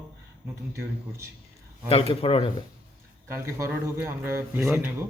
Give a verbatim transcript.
নতুন থিওরি করছি। কালকে ফরওয়ার্ড হবে কালকে ফরওয়ার্ড হবে আমরা পিসি নেব